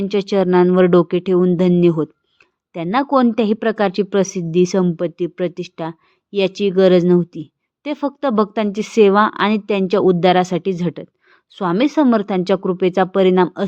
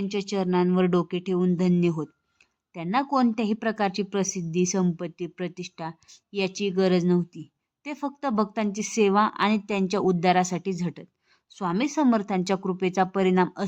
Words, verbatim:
त्यांच्या चरणांवर डोके ठेवून धन्य होत. त्यांना कोणत्याही प्रकारची प्रसिद्धी, संपत्ती, प्रतिष्ठा याची गरज नव्हती. ते फक्त भक्तांची सेवा आणि त्यांच्या उद्धारासाठी झटत. स्वामी समर्थांच्या कृपेचा परिणाम